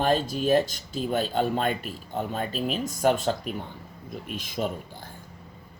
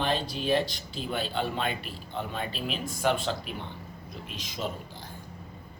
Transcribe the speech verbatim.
आई जी H T Y, अल्माइटी। अल्माइटी means सर्वशक्तिमान, जो ईश्वर होता है।